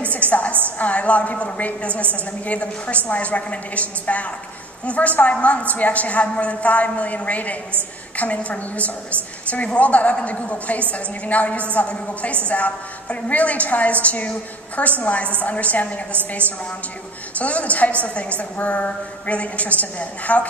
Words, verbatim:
success. Uh, allowed people to rate businesses, and then we gave them personalized recommendations back. In the first five months, we actually had more than five million ratings come in from users. So we've rolled that up into Google Places, and you can now use this on the Google Places app, but it really tries to personalize this understanding of the space around you. So those are the types of things that we're really interested in. How